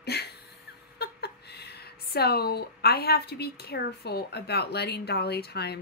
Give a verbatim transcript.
So I have to be careful about letting Dolly Time